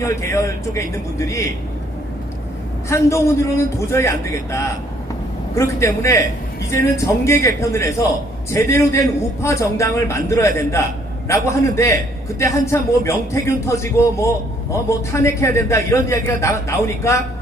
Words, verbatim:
계열 쪽에 있는 분들이 한동훈으로는 도저히 안 되겠다. 그렇기 때문에 이제는 정계 개편을 해서 제대로 된 우파 정당을 만들어야 된다라고 하는데, 그때 한참 뭐 명태균 터지고 뭐, 어, 뭐 탄핵해야 된다 이런 이야기가 나, 나오니까